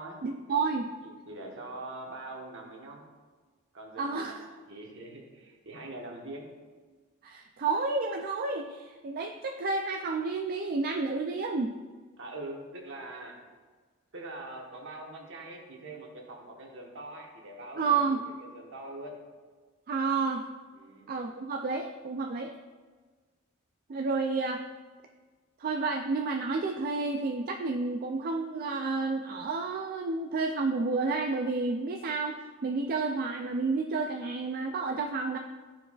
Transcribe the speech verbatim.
Được thôi. Thì để cho ba ông nằm với nhau, còn À, dừng thì thì hai người nằm riêng. thôi nhưng mà thôi. Thì đấy chắc thuê hai phòng riêng đi, nam nữ riêng. À ừ, tức là tức là có ba ông con trai ấy, thì thuê một cái phòng có cái giường to ấy, thì để ba ông Ờ, ngủ trên cái giường to luôn. ờ, Ừ. ờ, cũng hợp lý, cũng hợp lý. Rồi à, thôi vậy, nhưng mà nói chứ thuê thì chắc mình cũng không à, ở thuê phòng vừa vừa thôi, bởi vì biết sao mình đi chơi hoài mà mình đi chơi cả ngày mà có ở trong phòng đâu.